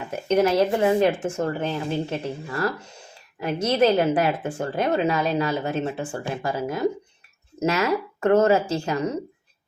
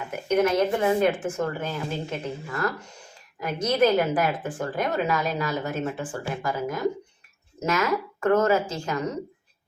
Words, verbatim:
இதை நான் எதுலேருந்து எடுத்து சொல்கிறேன் அப்படின்னு கேட்டிங்கன்னா, கீதையிலேருந்து தான் எடுத்து சொல்கிறேன். ஒரு நாலே நாலு வரி மட்டும் சொல்கிறேன் பாருங்கள். ந குரோரதிகம்